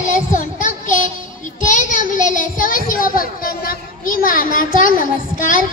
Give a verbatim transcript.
सोनटक्के इथे जमलेले सर्व शिवभक्तांना मी मानाचा नमस्कार